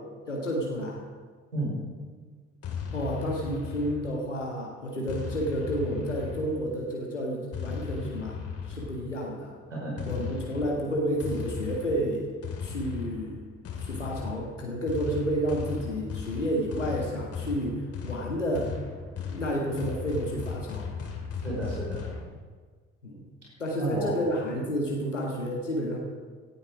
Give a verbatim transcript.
要证出来。嗯。哦，当时一听的话，我觉得这个跟我们在中国的这个教育完全是嘛是不一样的。嗯。我们从来不会为自己的学费去去发愁，可能更多的是为让自己学业以外想去玩的那一部分的费用去发愁。是的，是的。嗯。但是在这边的孩子去读大学，基本上